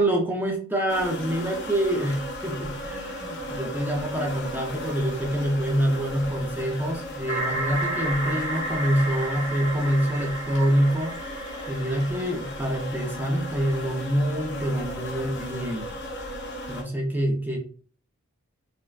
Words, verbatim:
Carlos, ¿cómo estás? Mira que yo te llamo para contarte porque yo sé que me pueden dar buenos consejos. Eh, imagínate que un primo comenzó a hacer comercio electrónico y mira que para empezar está yendo muy, pero muy bien. No sé qué, qué